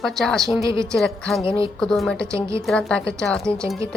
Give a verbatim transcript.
ਆਪਾਂ ਚਾਸ਼ਨੀ ਦੇ ਵਿੱਚ ਰੱਖਾਂਗੇ ਇਹਨੂੰ ਇੱਕ ਦੋ ਮਿੰਟ ਚੰਗੀ ਤਰ੍ਹਾਂ ਤਾਂ ਕਿ ਚਾਸ਼ਨੀ ਚੰਗੀ